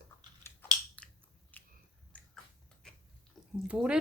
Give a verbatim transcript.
모래